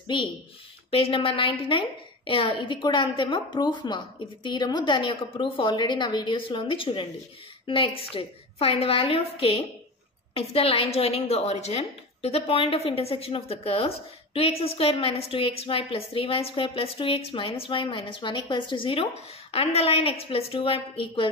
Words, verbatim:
B. Page number ninety nine ఇది కూడా అంతేమా proof మా, ఇది తీరము, దాని యొక్క ప్రూఫ్ ఆల్రెడీ నా వీడియోస్లో ఉంది చూడండి. Next find the value of K if the line joining the origin to the point of intersection of the curves two x square minus two x y plus three y square plus two x minus y minus one equals to zero and the line x plus two y equals